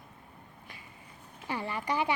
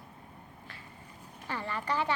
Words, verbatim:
อ่ะแล้วก็จะ